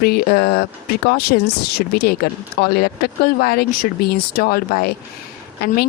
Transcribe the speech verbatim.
pre, uh, precautions should be taken. All electrical wiring should be installed by and maintained